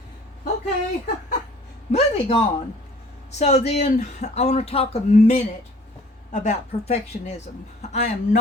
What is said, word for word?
Okay, moving on. So then I want to talk a minute about perfectionism. I am not